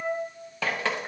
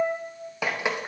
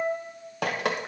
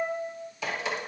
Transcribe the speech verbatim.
(no speech)